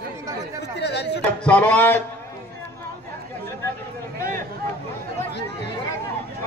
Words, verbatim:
चालू आहे.